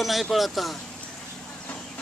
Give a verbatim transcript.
नहीं पड़ता।